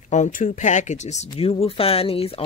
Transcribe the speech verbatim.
on two packages. You will find these on